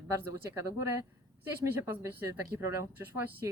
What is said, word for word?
bardzo ucieka do góry. Chcieliśmy się pozbyć takich problemów w przyszłości.